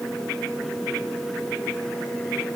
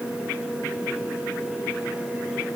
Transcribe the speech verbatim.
(no speech)